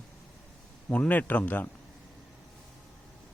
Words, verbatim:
முன்னேற்றம்தான்.